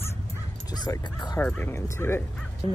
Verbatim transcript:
just like carving into it.